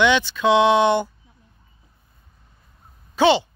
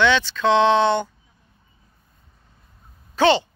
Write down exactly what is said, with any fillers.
Let's call Cole.